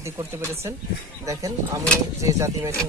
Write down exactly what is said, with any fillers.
করতে পেরেছেন। দেখেন আমি যে জাতি ম্যাচিং